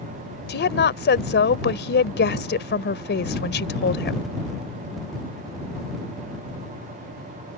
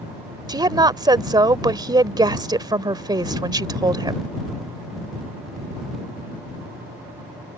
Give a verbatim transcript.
She had not said so, but he had guessed it from her face when she told him.